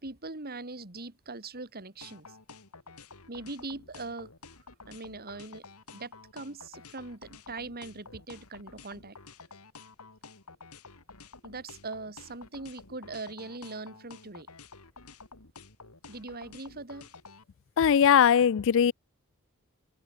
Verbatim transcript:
people manage deep cultural connections. Maybe deep, uh, I mean, uh, in- depth comes from the time and repeated con- contact. That's uh, something we could uh, really learn from today. Did you agree for that? Uh, yeah, I agree.